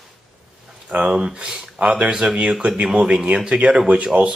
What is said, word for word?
Um, others of you could be moving in together, which also